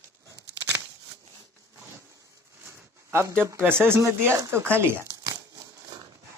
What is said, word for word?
अब जब प्रोसेस में दिया तो खा लिया।